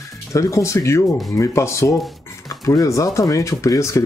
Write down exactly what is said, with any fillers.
Então ele conseguiu, me passou por exatamente o preço que ele